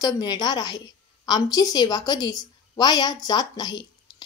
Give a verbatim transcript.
प्राप्त मिळणार आहे. आमची सेवा कधीच वाया जात नाही.